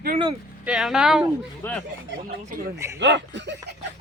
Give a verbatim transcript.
Dung dung. Tenau. Udah,